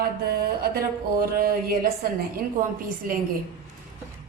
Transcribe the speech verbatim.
बाद अदरक और ये लहसुन है, इनको हम पीस लेंगे।